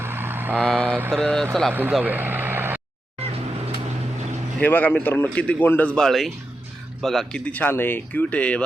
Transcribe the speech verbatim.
तर चला आपण जाऊया. हे बघा मित्रांनो, किती गोंडस बाळ आहे बघा, किती छान आहे, क्यूट आहे.